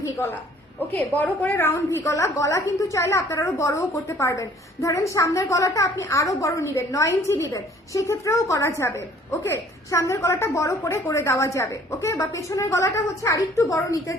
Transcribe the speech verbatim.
V গলা। ওকে, বড় করে রাউন্ড ভি গলা। গলা কিন্তু চাইলে আপনারা আরো বড়ও করতে পারবেন। ধরেন সামনের গলাটা আপনি আরো বড় নিবেন, নয় ইঞ্চি নিবেন, সেক্ষেত্রেও করা যাবে। ওকে, সামনের গলাটা বড় করে করে দেওয়া যাবে। ওকে, বা পেছনের গলাটা হচ্ছে আরেকটু বড় নিতে